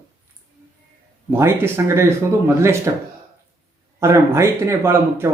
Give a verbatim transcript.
ಮಾಹಿತಿ ಸಂಗ್ರಹಿಸುವುದು ಮೊದಲೇ ಸ್ಟೆಪ್, ಆದರೆ ಮಾಹಿತಿನೇ ಭಾಳ ಮುಖ್ಯವಾದ